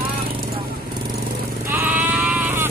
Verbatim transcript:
(no speech)